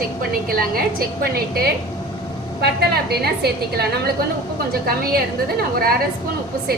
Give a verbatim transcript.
Check பண்ணிக்கலாங்க. Check பண்ணிவிட்டு பத்தலை அப்படின்னா சேர்த்திக்கலாம். நம்மளுக்கு வந்து உப்பு கொஞ்சம் கம்மியாக இருந்தது, நான் ஒரு அரை ஸ்பூன் உப்பு சேர்த்து